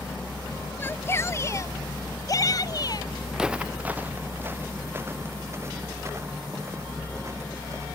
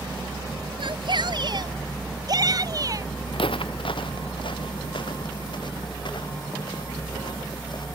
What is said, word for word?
I'll kill you! Get out here!